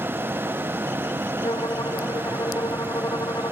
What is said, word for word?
(no speech)